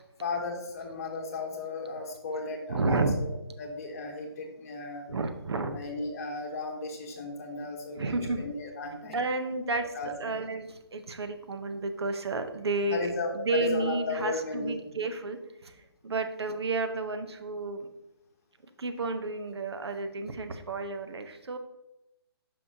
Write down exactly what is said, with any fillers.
Fathers and mothers also uh, scolded and also uh, be- uh, he did uh, any uh, wrong decisions and also they took any wrong time. And that's Because uh, like it's very common because uh, that they is a that they is one of need the very us to be many. careful, but uh, we are the ones who keep on doing uh, other things and spoil our life. So